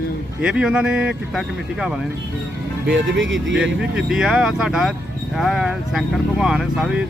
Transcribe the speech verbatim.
ਇਹ ਵੀ ਉਹਨਾਂ ਨੇ ਕੀਤਾ ਕਮੇਟੀ ਘਾਹ ਵਾਲਿਆਂ ਨੇ ਬੇਅਦਬੀ ਕੀਤੀ ਬੇਅਦਬੀ ਕੀਤੀ ਆ। ਸਾਡਾ ਸ਼ੰਕਰ ਭਗਵਾਨ ਸਾਰੇ